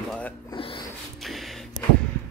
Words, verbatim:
But